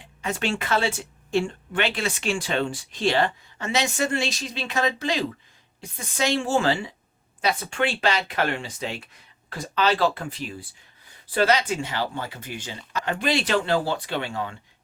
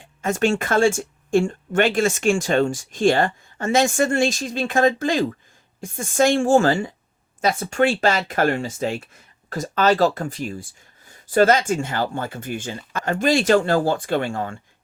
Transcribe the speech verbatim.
has been coloured in regular skin tones here, and then suddenly she's been coloured blue. It's the same woman. That's a pretty bad colouring mistake, because I got confused. So that didn't help my confusion. I really don't know what's going on.